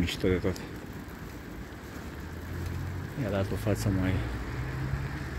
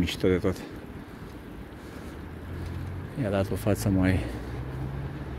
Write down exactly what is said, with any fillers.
Mișto de tot. Ia dat pe față mai